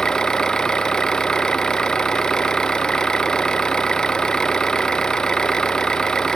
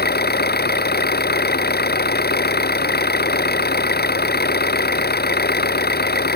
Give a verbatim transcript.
(no speech)